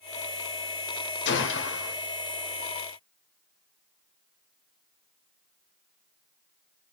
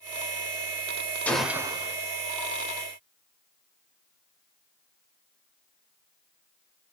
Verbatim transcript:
(no speech)